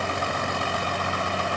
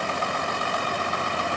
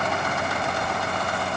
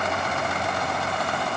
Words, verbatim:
(no speech)